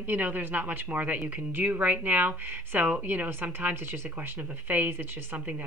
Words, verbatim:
you know, there's not much more that you can do right now. So, you know, sometimes it's just a question of a phase. It's just something that